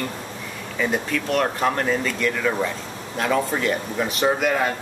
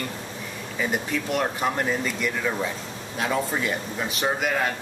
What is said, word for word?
and the people are coming in to get it already. Now don't forget, we're going to serve that on